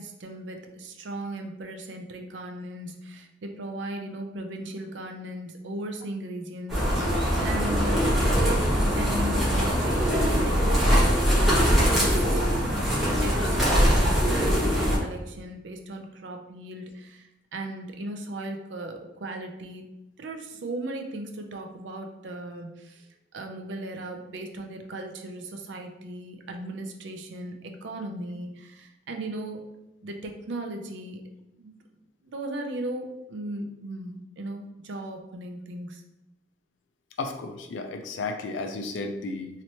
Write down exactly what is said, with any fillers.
system with strong emperor-centric governance. They provide, you know, provincial governance, overseeing regions, and uh, and uh, data collection based on crop yield and you know soil qu- quality. There are so many things to talk about. Uh, uh, Mughal era based on their culture, society, administration, economy, and you know the technology. Those are you know mm, mm, you know jaw opening things. Of course, yeah, exactly. As you said, the